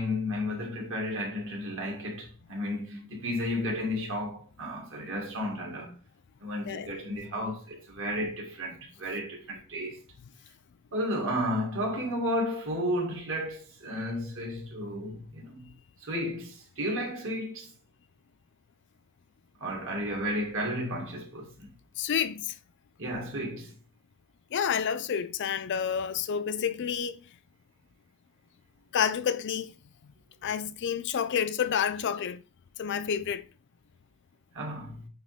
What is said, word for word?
My mother prepared it. I didn't really like it. I mean, the pizza you get in the shop, uh, sorry, restaurant, and uh, the ones you Yeah. get in the house, it's very different, very different taste. Although, uh, talking about food, let's uh, switch to you know sweets. Do you like sweets, or are you a very calorie conscious person? Sweets. Yeah, sweets. Yeah, I love sweets. And uh, so basically, Kaju Katli, ice cream, chocolate. So dark chocolate. So my favorite. Ah,